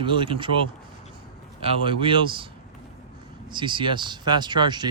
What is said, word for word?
Stability control, alloy wheels, C C S fast charge.